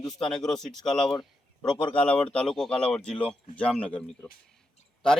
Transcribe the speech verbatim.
Hindustan agro seeds Kalavad, proper Kalavad, તાલુકો કાલાવડ, જિલ્લો જામનગર. મિત્રો તારીખ